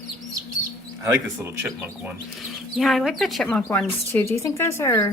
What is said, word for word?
I like this little chipmunk one. Yeah, I like the chipmunk ones too. Do you think those are